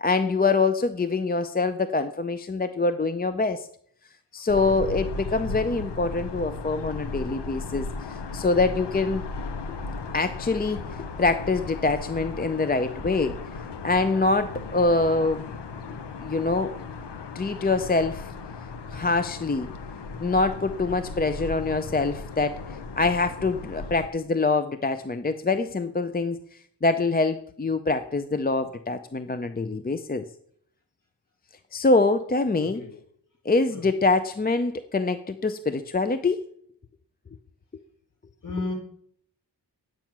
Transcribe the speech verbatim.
and you are also giving yourself the confirmation that you are doing your best. So it becomes very important to affirm on a daily basis so that you can actually practice detachment in the right way, and not uh, you know treat yourself harshly, not put too much pressure on yourself that I have to practice the law of detachment. It's very simple things that will help you practice the law of detachment on a daily basis. So tell me, is detachment connected to spirituality? Mm,